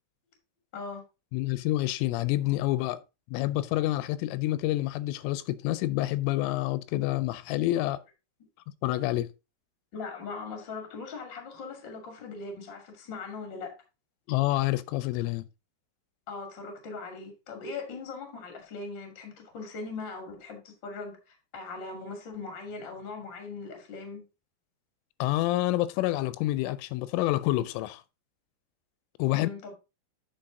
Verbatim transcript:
اه. من ألفين وعشرين عاجبني قوي بقى. بحب اتفرج انا على الحاجات القديمه كده اللي محدش خلاص كنت ناسيت، بحب بقى اقعد كده مع حالي اتفرج عليها. لا، ما ما اتفرجتلوش على حاجه خالص الا كفر دلهاب، مش عارفه تسمع عنه ولا لا. اه عارف كافي دلاب. اه، اتفرجت له عليه. طب ايه ايه نظامك مع الافلام؟ يعني بتحب تدخل سينما او بتحب تتفرج آه، على ممثل معين او نوع معين من الافلام؟ اه انا بتفرج على كوميدي اكشن، بتفرج على كله بصراحه. وبحب امم طب